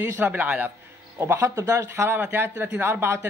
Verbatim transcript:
يشرب العلف، وبحط بدرجة حرارة ثلاثة وثلاثين أربعة وثلاثين